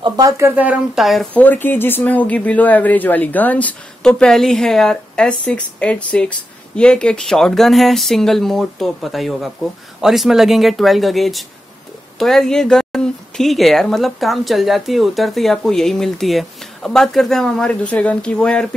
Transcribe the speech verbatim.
अब बात करते हैं यार हम टायर फोर की, जिसमें होगी बिलो एवरेज वाली गन्स। तो पहली है यार एस सिक्स एट सिक्स, ये एक, एक शॉर्ट गन है, सिंगल मोड तो पता ही होगा आपको, और इसमें लगेंगे ट्वेल्व गेज। तो यार ये गन ठीक है यार, मतलब काम चल जाती है, उतरती है आपको यही मिलती है। अब बात करते हैं हम हमारे दूसरे गन की, वो है यार